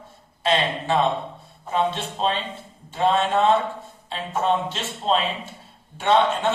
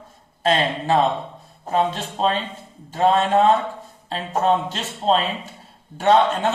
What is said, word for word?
and now from this point draw an arc, and from this point draw another